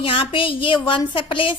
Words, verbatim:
यहाँ पे ये वन से प्लेस